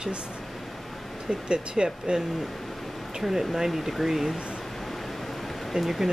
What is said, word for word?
Just take the tip and turn it ninety degrees, and you're going to